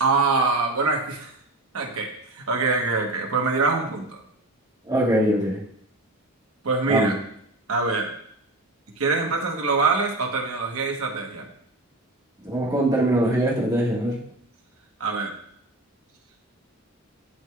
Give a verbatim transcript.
Ah, bueno, ok, ok, ok, ok. Pues me llevas un punto. Ok, ok. Pues Vamos. mira, a ver, ¿quieres empresas globales o terminología y estrategia? Vamos con terminología y estrategia, a ver. A ver,